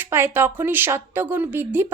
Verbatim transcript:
পায় তখনই সত্ত্বগুণ বৃদ্ধি